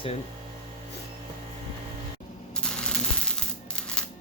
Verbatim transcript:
soon.